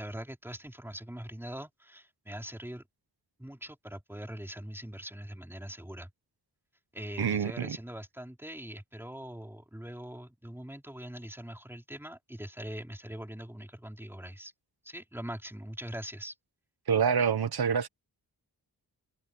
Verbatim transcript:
La verdad que toda esta información que me has brindado me va a servir mucho para poder realizar mis inversiones de manera segura. Eh, te estoy Mm, agradeciendo bastante y espero luego de un momento voy a analizar mejor el tema y te estaré, me estaré volviendo a comunicar contigo, Bryce. Sí, lo máximo. Muchas gracias. claro, muchas gracias.